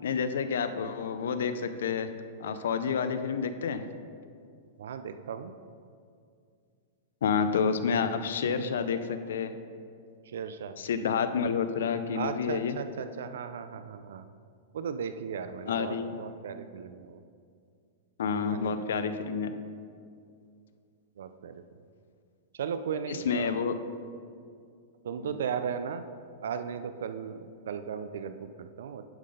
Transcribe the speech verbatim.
नहीं, जैसे कि आप वो, वो देख सकते हैं। आ, फौजी वाली फिल्म देखते हैं। हाँ, देखता हूँ। हाँ, तो उसमें आप शेरशाह देख सकते हैं। शेरशाह। सिद्धार्थ मल्होत्रा की मूवी अच्छा है ये। अच्छा अच्छा अच्छा, हाँ हाँ हाँ हाँ हाँ। वो तो देख लिया है मैंने, और बहुत ये- बहुत प्यारी फिल्म है वो। हाँ, बहुत प्यारी फिल्म है। बहुत प्यारी फिल्म। चलो कोई नहीं, इसमें अ, वो। तुम तो तैयार रहना। आज नहीं तो कल, कल का मैं टिकट बुक करता हूँ।